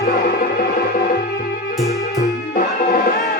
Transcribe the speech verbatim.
(no speech)